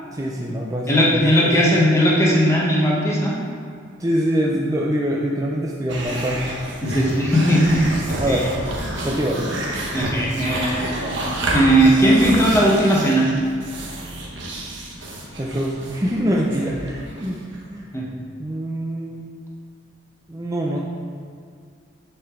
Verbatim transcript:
Sí, sí, no pasa. Es lo, es lo que hacen, es lo que hacen en One Piece, ¿no? Sí, sí, es, lo, digo, literalmente estudian One Piece. Sí, sí. A ver, ¿qué te iba a decir? Eh, ¿Quién pintó la última cena? Jesús. No, mentira. No, no.